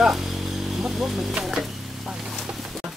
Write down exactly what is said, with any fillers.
mất thuốc mình cái này